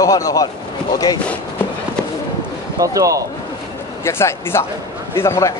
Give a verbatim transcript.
ファールのファール。オッケー。社長。逆サイ、リサ、リサこれ。